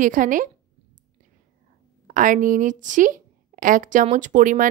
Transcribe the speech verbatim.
এখানে আর নিয়ে নিচ্ছি এক চামচ পরিমাণ